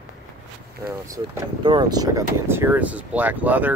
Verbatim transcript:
Now let's open the door. Let's check out the interior. This is black leather.